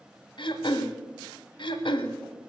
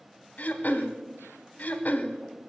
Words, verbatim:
(no speech)